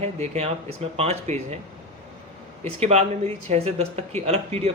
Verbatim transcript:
है, देखें आप, इसमें पाँच पेज हैं। इसके बाद में मेरी छः से दस तक की अलग पीडीएफ